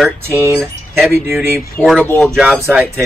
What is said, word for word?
thirteen heavy duty portable job site table.